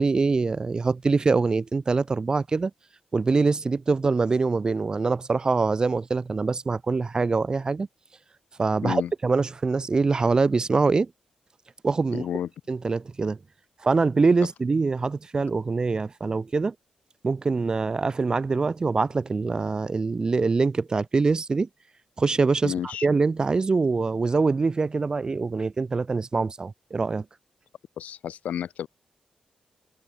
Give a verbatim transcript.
لي ايه، يحط لي فيها اغنيتين ثلاثة أربعة كده، والبلاي ليست دي بتفضل ما بيني وما بينه. ان انا بصراحة زي ما قلت لك انا بسمع كل حاجة واي حاجة، فبحب امم. كمان اشوف الناس ايه اللي حواليا بيسمعوا ايه، واخد منهم مظبوط. اغنيتين ثلاثة كده. فانا البلاي طب ليست دي حاطط فيها الاغنية، فلو كده ممكن آه، اقفل معاك دلوقتي وابعت لك ال- ال- اللينك بتاع البلاي ليست دي. خش يا باشا اسمع فيها ماشي. اللي انت عايزه، و- وزود لي فيها كده بقى ايه اغنيتين ثلاثة نسمعهم سوا، ايه رأيك؟ بس هستناك.